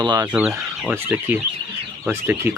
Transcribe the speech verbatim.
Лазили ось такі ось такі